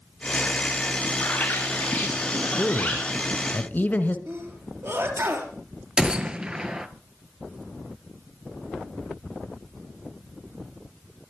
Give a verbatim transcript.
Ooh, and even his...